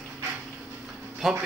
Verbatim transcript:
Pump